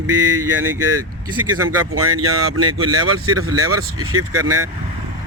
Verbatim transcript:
भी यानी कि किसी किस्म का पॉइंट या आपने कोई लेवल सिर्फ लेवल शिफ्ट करना है